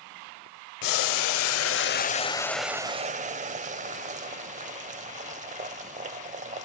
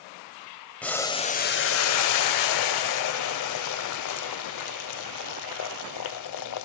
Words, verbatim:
(no speech)